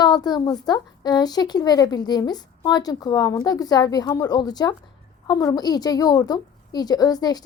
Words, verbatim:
aldığımızda e, şekil verebildiğimiz macun kıvamında güzel bir hamur olacak. Hamurumu iyice yoğurdum. İyice özleşti.